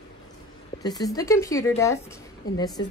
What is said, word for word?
This is the computer desk, and this is